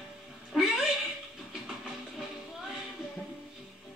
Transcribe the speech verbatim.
(no speech)